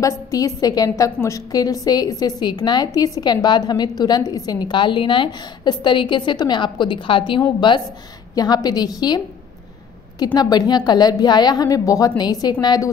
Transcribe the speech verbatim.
बस तीस सेकेंड तक मुश्किल से इसे सेकना है। तीस सेकेंड बाद हमें तुरंत इसे निकाल लेना है इस तरीके से। तो मैं आपको दिखाती हूँ। बस यहाँ पे देखिए कितना बढ़िया कलर भी आया। हमें बहुत नहीं सेकना है।